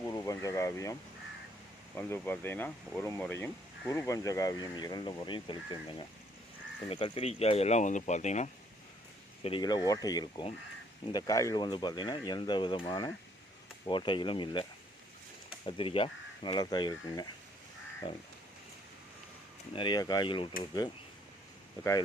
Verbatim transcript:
குரு பஞ்சகாவியம் வந்து பார்த்திங்கன்னா ஒரு முறையும் குரு பஞ்சகாவியம் இரண்டு முறையும் தெளிச்சிருந்தேங்க. இந்த கத்திரிக்காய் எல்லாம் வந்து பார்த்திங்கன்னா செடிகளில் ஓட்டை இருக்கும். இந்த காயில் வந்து பார்த்திங்கன்னா எந்த விதமான ஓட்டைகளும் இல்லை. கத்திரிக்காய் நல்லா காய் இருக்குங்க. நிறையா காய்கள் விட்டுருக்கு. இந்த காய்